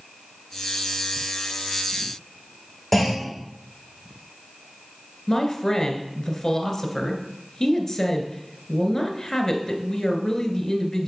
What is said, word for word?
My friend, the philosopher, he had said, "We'll not have it that we are really the individual